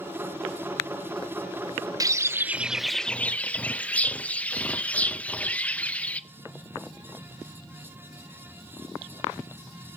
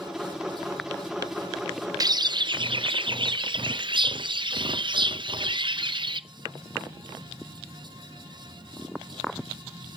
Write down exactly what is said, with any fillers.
(no speech)